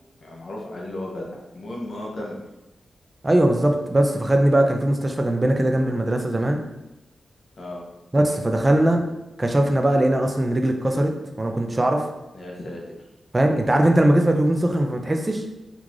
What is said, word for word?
يعني معروف عليه اللي هو جدع. المهم اه كمل. ايوه بالظبط. بس فخدني بقى، كان في مستشفى جنبنا كده جنب المدرسه زمان. اه. بس فدخلنا، كشفنا بقى لقينا اصلا ان رجلي اتكسرت وانا ما كنتش اعرف. يا ساتر. فاهم؟ انت عارف انت لما جسمك يكون سخن ما بتحسش.